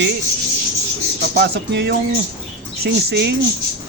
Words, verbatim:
Papasok nyo yung sing-sing